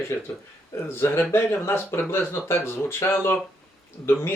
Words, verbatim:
Загребелля в нас приблизно так звучало до